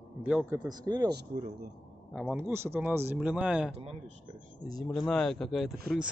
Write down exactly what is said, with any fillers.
Белка это сквирел? Сквирел, да. А мангус это у нас земляная, это мангус, земляная какая-то крыса.